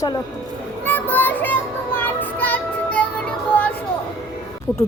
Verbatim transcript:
চলো পুটু